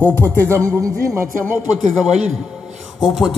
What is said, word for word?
Opoteza mrumzima, tia mopoteza waili. Opoteza